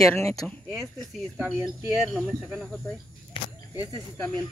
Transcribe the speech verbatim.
Tiernito. Este sí está bien tierno, me sacan la foto ahí. Este sí está bien